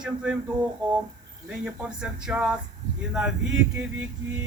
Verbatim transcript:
Твоїм Духом, нині повсякчас і на віки віки.